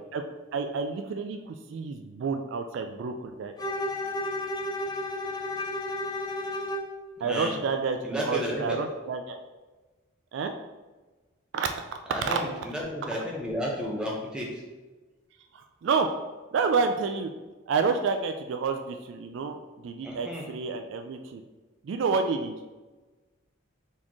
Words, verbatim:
I, I, I literally could see his bone outside broken. Guy. I rushed that guy to In the that case, I hospital. I think rushed that guy. Eh? I think in that case, I think they have to amputate. No, that's what I'm telling you. I rushed that guy to the hospital. You know, they did Mm-hmm. X-ray and everything. Do you know what they did?